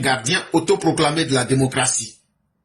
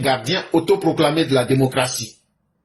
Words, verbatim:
gardien autoproclamé de la démocratie.